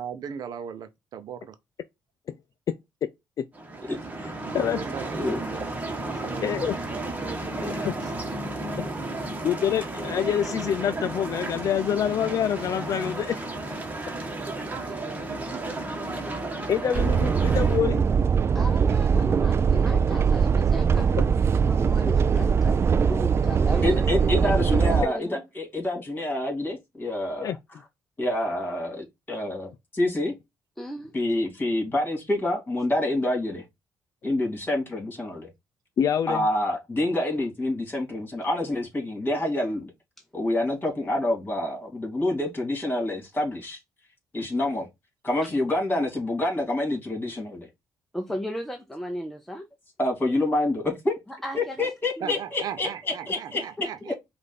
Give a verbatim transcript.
dingala wala taborro Guterek aja sisi nak tepuk kata azalan apa biar kalau tak gitu. Itu itu boleh. Itu harus punya itu itu harus punya aja deh ya ya sisi fi fi bari speaker mundare indo aja deh indo the same traditional deh. Yeah, uh, Dinga in the, in the same tradition. Honestly speaking, they have, we are not talking out of uh, the blue, the traditional established. It's normal. Come on, Uganda and Buganda come in the traditional. Oh, for you, that come on in the sun? Uh, for you, mind.